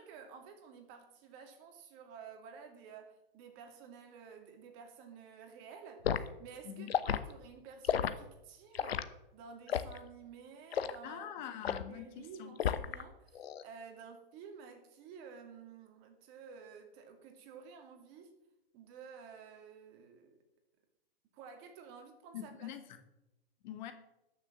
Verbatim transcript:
Que, en fait, on est parti vachement sur euh, voilà, des, euh, des, personnels, euh, des personnes euh, réelles. Mais est-ce que tu aurais une personne fictive d'un dessin animé, d'un ah, bonne question. Euh, d'un film qui, euh, te, te, que tu aurais envie de... Euh, pour laquelle tu aurais envie de prendre sa place? Ouais.